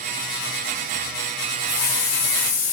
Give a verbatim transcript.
(no speech)